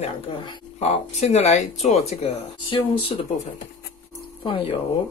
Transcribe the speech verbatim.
两个。好，现在来做这个西红柿的部分，放油。